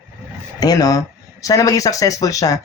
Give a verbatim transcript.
Ayun o. Sana maging successful siya.